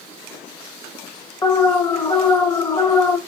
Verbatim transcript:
(no speech)